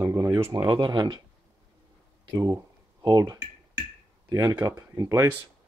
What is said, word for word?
I'm gonna use my other hand to hold the end cap in place